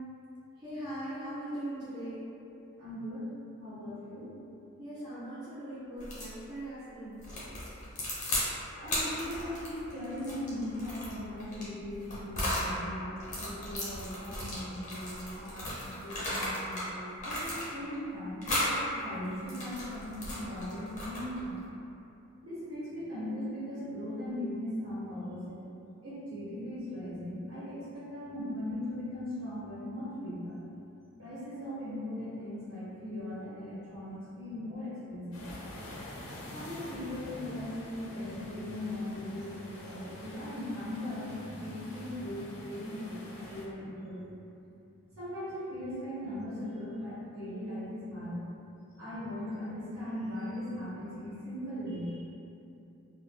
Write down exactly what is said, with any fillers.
Hey, hi, how are you doing today? I'm good. How about you? Yes, I'm also doing good. Thanks for asking. I recently started thinking about how education evolved with A I, automation, artificial intelligence. At the same time, it feels exciting while confusing about its limitations. This makes me confused because growth and weakness sound opposite. If G D P is rising, I expect our money to become stronger, not weaker. Prices of important things like fuel and electronics feel more expensive. How will people survive with less freedom nowadays? So, with that in mind, the G D P growth really feels very unequal. Sometimes it feels like numbers are good but daily life is bad. I want to understand why this happens in a simple way.